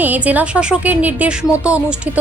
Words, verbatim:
জেলা শাসকের নির্দেশ মতো অনুষ্ঠিত